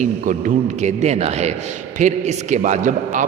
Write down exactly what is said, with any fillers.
इनको ढूंढ के देना है। फिर इसके बाद जब आप